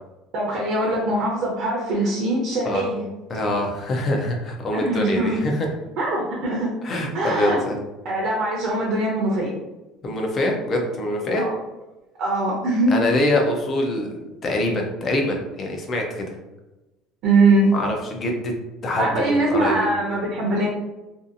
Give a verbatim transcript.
طب خليني اقول لك محافظة بحرف السين، اه شرقية. اه ام الدنيا دي. طب يلا سهل. آه لا معلش، ام الدنيا المنوفية. المنوفية بجد، المنوفية. اه. اه. انا ليا اصول تقريبا تقريبا يعني، سمعت كده. أمم. ما اعرفش، جدة حد عارفة ايه من الناس قرايبي. ما ما بتحبناش؟